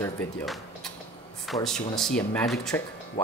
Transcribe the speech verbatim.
video. Of course, you want to see a magic trick?